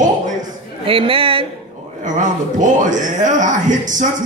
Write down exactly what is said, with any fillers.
boys. Amen. Around the boys, yeah, I hit such